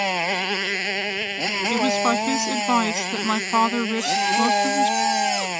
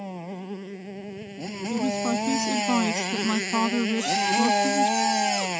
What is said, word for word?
It was by his advice that my father risked most of his